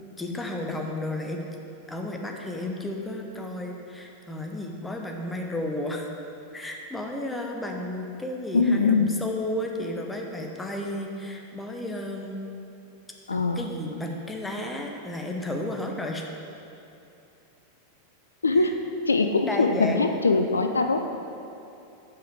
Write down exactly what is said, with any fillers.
Chỉ có Hầu Đồng đồ là em ở ngoài Bắc thì em chưa có coi. Ờ, cái gì bói bằng may rùa, bói uh, bằng cái gì hai đồng xu á chị, rồi bói bài tây, bói uh, ờ. cái gì bằng cái lá là em thử qua hết rồi. Chị cũng đa dạng trường bói tao